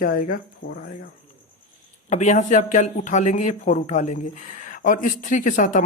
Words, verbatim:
क्या आएगा, फोर आएगा। अब यहाँ से आप क्या उठा लेंगे, ये फोर उठा लेंगे और इस थ्री के साथ